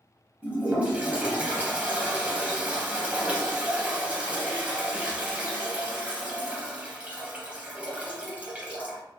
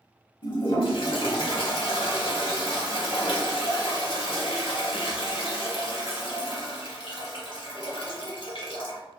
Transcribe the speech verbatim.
(no speech)